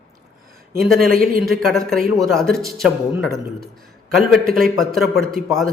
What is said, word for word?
இந்த நிலையில் இன்று கடற்கரையில் ஒரு அதிர்ச்சி சம்பவம் நடந்துள்ளது. கல்வெட்டுகளை பத்திரப்படுத்தி பாதுகாப்பு